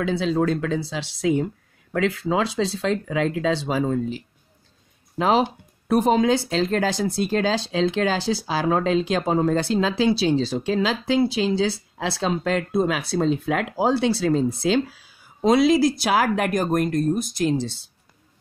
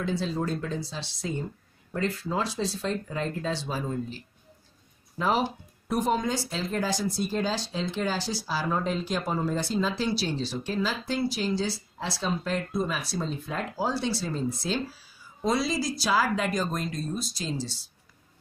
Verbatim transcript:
impedance and load impedance are same, but if not specified, write it as one only. Now two formulas, L K dash and C K dash. L K dash is R naught L K upon omega C. Nothing changes, okay? Nothing changes as compared to maximally flat. All things remain same. Only the chart that you are going to use changes.